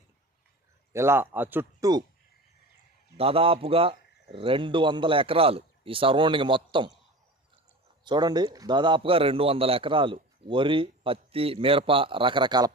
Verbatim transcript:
ఇలా ఆ చుట్టూ దాదాపుగా రెండు వందల ఎకరాలు ఈ సరౌండింగ్ మొత్తం చూడండి, దాదాపుగా రెండు వందల ఎకరాలు వరి, పత్తి, మిరప, రకరకాల